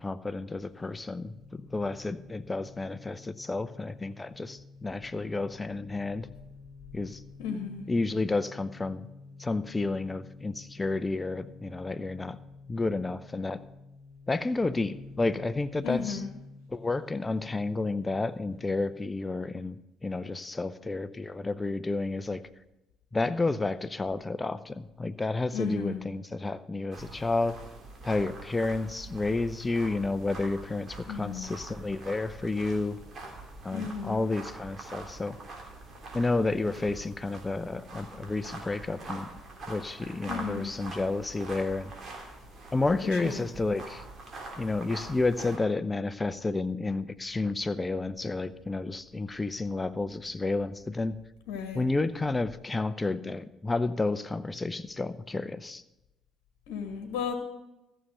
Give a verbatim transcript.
confident as a person, the, the less it, it does manifest itself. And I think that just naturally goes hand in hand, because mm-hmm. it usually does come from some feeling of insecurity, or, you know, that you're not good enough, and that that can go deep. Like, I think that that's mm-hmm. the work in untangling that in therapy, or in, you know, just self-therapy or whatever you're doing, is like, that goes back to childhood often. Like, that has to mm-hmm. do with things that happened to you as a child, how your parents raised you, you know, whether your parents were consistently there for you, um, mm-hmm. all these kind of stuff. So I know that you were facing kind of a, a, a recent breakup in which, you know, there was some jealousy there. And I'm more curious as to, like, you know, you you had said that it manifested in, in extreme surveillance, or, like, you know, just increasing levels of surveillance. But then right. when you had kind of countered that, how did those conversations go? I'm curious. Mm, well,